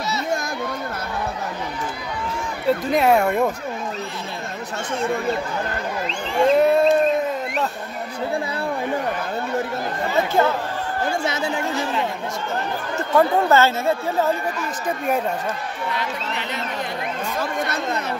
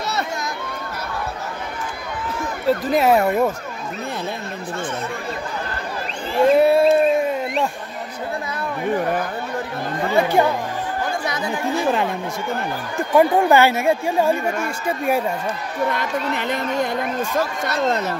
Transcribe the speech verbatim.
ए दुनिया आयो हो यो ए ल सुदन आयो क्या अझ जाँदैन कि हाल्नु सुदन त्यो कन्ट्रोल भएन के त्यसले अलिकति स्टेप बिगाइरहेछ त्यो रातो पनि हाल्यो नि हाल्यो नि सब चालु हाल्यो